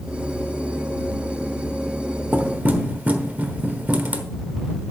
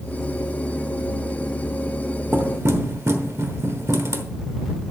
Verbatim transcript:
(no speech)